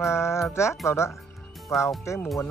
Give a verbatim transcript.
rác vào đó vào cái mùa